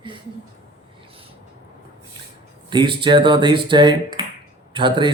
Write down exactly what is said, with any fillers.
ત્રીસ છે તો ત્રીસ છે, છત્રીસ